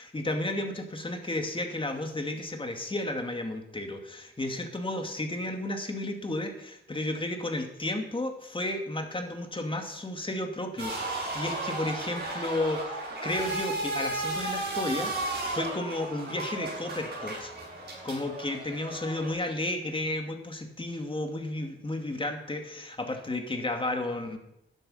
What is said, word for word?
Y también había muchas personas que decían que la voz de Leke se parecía a la de Amaya Montero. Y en cierto modo sí tenía algunas similitudes, pero yo creo que con el tiempo fue marcando mucho más su sello propio. Y es que, por ejemplo, creo yo que al hacerlo en la historia fue como un viaje de Copperpot. Como que tenía un sonido muy alegre, muy positivo, muy, muy vibrante. Aparte de que grabaron